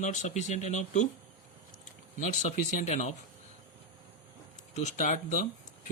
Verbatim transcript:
not sufficient enough to not sufficient enough to start the